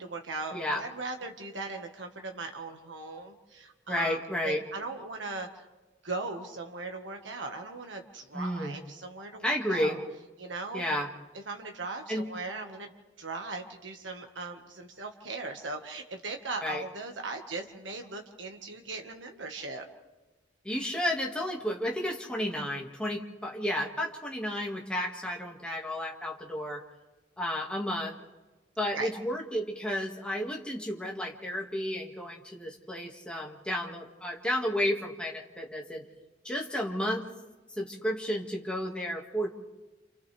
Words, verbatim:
to work out because Yeah. I'd rather do that in the comfort of my own home, Right, um, than right. I don't wanna go somewhere to work out. I don't wanna Mm. drive somewhere to I work out, agree. you know? Yeah. If I'm gonna drive And somewhere, I'm gonna drive to do some, um, some self-care. So if they've got all Right. of those, I just may look into getting a membership. You should. It's only tw I think it's twenty nine, twenty fi yeah, about twenty nine with tax, title, and tag, all that out the door, uh, a month. But Right. it's worth it because I looked into red light therapy and going to this place, um, down the uh, down the way from Planet Fitness, and just a month's subscription to go there for